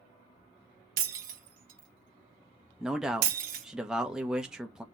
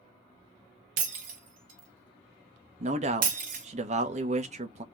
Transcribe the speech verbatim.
No doubt, she devoutly wished her plan.